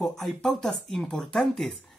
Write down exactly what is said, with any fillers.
hay pautas importantes